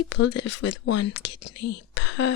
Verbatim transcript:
People live with one kidney per